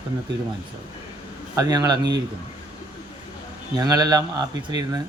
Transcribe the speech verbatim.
എന്ന് തീരുമാനിച്ചത്. അത് ഞങ്ങൾ അംഗീകരിക്കുന്നു. ഞങ്ങളെല്ലാം ആഫീസിലിരുന്ന്